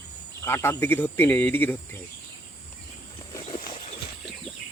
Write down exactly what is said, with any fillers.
কাটার দিকে ধরতে নেই, এইদিকে ধরতে হয়।